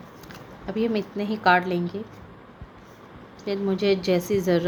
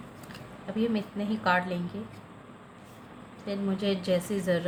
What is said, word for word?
अभी हम इतने ही काट लेंगे, फिर मुझे जैसी ज़रूरत